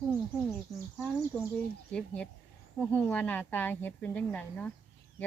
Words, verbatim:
พุ่งพุ่งอีกพาลุงตวงไปเก็บเห็ดโอ้โหว่าหน้าตาเห็ดเป็นจังไดเนาะ